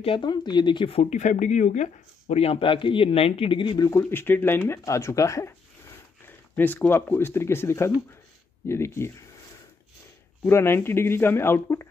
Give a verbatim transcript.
क्या आता हूँ, तो ये देखिए पैंतालीस डिग्री हो गया और यहाँ पे आके ये नब्बे डिग्री बिल्कुल स्ट्रेट लाइन में आ चुका है। मैं इसको आपको इस तरीके से दिखा दूँ, ये देखिए पूरा नब्बे डिग्री का हमें आउटपुट